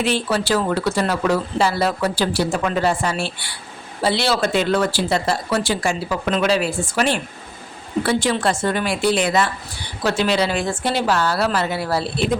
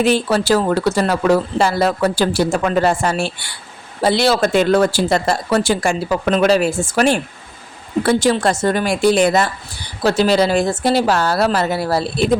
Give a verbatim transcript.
ఇది కొంచెం ఉడుకుతున్నప్పుడు దానిలో కొంచెం చింతపండు రసాన్ని మళ్ళీ ఒక తెరలు వచ్చిన తర్వాత కొంచెం కందిపప్పును కూడా వేసేసుకొని కొంచెం కసూరి మేతి లేదా కొత్తిమీరని వేసేసుకొని బాగా మరగనివ్వాలి. ఇది